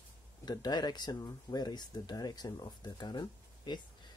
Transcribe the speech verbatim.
the direction, where is the direction of the current is